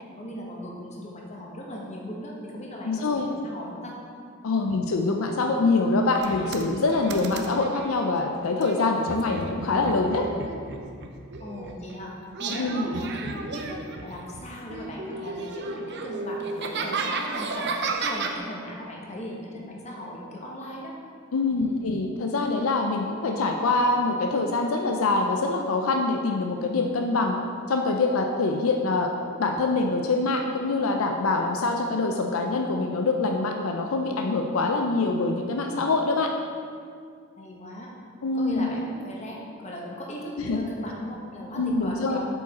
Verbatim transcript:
Có nghĩa là mọi người cũng sử dụng mạng xã hội rất là nhiều luôn đó, thì không biết là bạn Đúng có sử dụng mạng rồi. xã hội hông ta? Ờ, mình sử dụng mạng xã hội nhiều đó bạn, mình sử dụng rất là nhiều mạng xã hội khác nhau và cái thời gian ở trong ngày nó cũng khá là lớn đấy. Ồ, vậy hả? Vậy theo như bạn đi, làm sao để mà bạn có thể là giữ được cái cân bằng giữa cái đời sống và cái cái nền cái nền ảo bạn thể hiện ở trên mạng xã hội, kiểu, online đó? Ừm, thì thật ra đấy là mình cũng phải trải qua một cái thời gian rất là dài và rất là khó khăn để tìm được một cái điểm cân bằng trong cái việc là thể hiện, ờ, bản thân mình ở trên mạng, cũng như là đảm bảo làm sao cho cái đời sống cá nhân của mình nó được lành mạnh và nó không bị ảnh hưởng quá là nhiều bởi những cái mạng xã hội đó bạn. Hay quá! Có nghĩa là Ừm. bạn cũng phải ráng, gọi là, cũng có ý thức để mà cân bằng, đúng hông? Là quá tuyệt Ừm, đúng vời rồi. rồi.